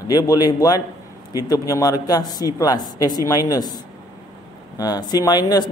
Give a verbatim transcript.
Dia boleh buat kita punya markah C plus, eh C minus. Ha, C minus